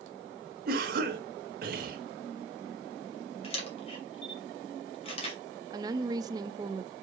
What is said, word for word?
An unreasoning form of